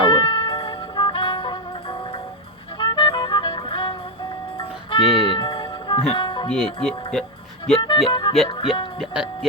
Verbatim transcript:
Yeah. Yeah, yeah, yeah, yeah, yeah, yeah, yeah, yeah, yeah.